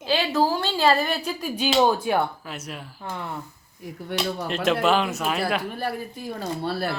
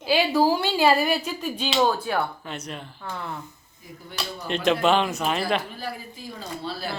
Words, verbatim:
ਇਹ ਦੋ ਮਹੀਨਿਆਂ ਦੇ ਵਿੱਚ ਤੀਜੀ ਵੋਚ ਆ। ਅੱਛਾ ਹਾਂ ਇੱਕ ਵੇਲੇ ਵਾਪਸ ਇਹ ਡੱਬਾ ਹੁਣ ਸਾਂਝਦਾ ਲੱਗ ਦਿੱਤੀ ਹੁਣ ਅਮਨ ਲੈ